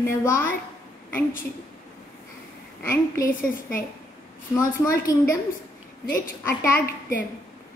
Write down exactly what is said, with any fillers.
Mewar and and places like small small kingdoms which attacked them.